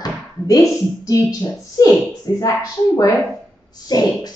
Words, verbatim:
This digit, six, is actually worth six.